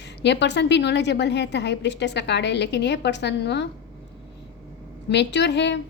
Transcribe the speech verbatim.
ये पर्सन भी नॉलेजेबल है, तो हाई प्रिस्टेस का कार्ड है, लेकिन ये पर्सन मैच्योर है,